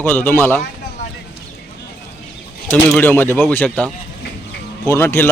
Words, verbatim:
दाखवतो तुम्हाला, तुम्ही व्हिडिओमध्ये बघू शकता पूर्ण ठेला